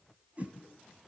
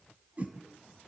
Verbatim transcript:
(no speech)